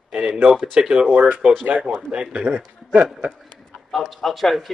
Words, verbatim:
And in no particular order, Coach Leghorn. Thank you. I'll, I'll try to keep